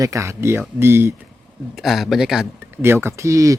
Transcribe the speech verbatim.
บรรยากาศเดียวดีอ่าบรรยากาศเดียวกับที่